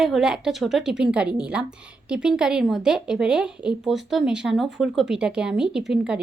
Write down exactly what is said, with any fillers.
হলো একটা ছোট টিফিন কারি নিলাম। টিফিন কারির মধ্যে এবারে এই পোস্ত মেশানো ফুলকপিটাকে আমি টিফিন কারি